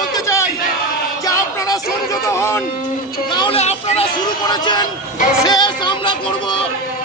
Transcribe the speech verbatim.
বলতে চাই যে আপনারা সংযত হন, তাহলে আপনারা শুরু করেছেন, শেষ আমরা করব।